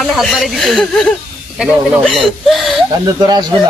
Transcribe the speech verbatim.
আমি হাত বাড়িয়ে দিতে কান্দে তোর আসবে না।